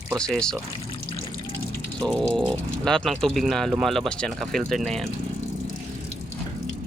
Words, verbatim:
proseso. So lahat ng tubig na lumalabas dyan, naka-filter na yan.